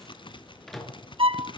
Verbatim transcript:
(no speech)